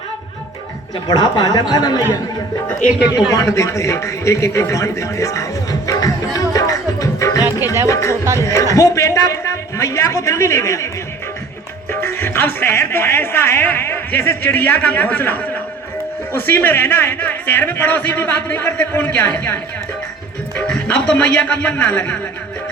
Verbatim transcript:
जब बुढ़ापा आ जाता है ना भैया, तो एक एक को बांट देते हैं, एक एक को बांट देते हैं साहब। वो बेटा मैया को दिल्ली ले गया। अब शहर तो ऐसा है जैसे चिड़िया का घोंसला, उसी में रहना है। शहर में पड़ोसी की बात नहीं करते कौन क्या है। अब तो मैया का मन ना लगे।